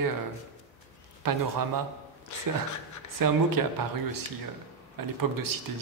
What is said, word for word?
Euh, panorama, c'est un, c'est un mot qui est apparu aussi euh, à l'époque de Cité